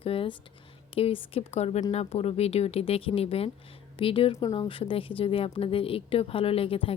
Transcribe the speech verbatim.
Request, কেউ skip করবেন না, পুরো ভিডিওটি দেখে নেবেন। ভিডিওর কোনো অংশ দেখে যদি আপনাদের একটু ভালো লেগে থাকে